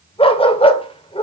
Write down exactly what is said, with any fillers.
(no speech)